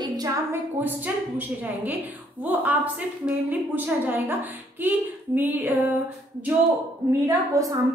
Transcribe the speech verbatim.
exam में question पूछे जाएंगे वो आपसे मेनली पूछा जाएगा कि मी, जो मीरा को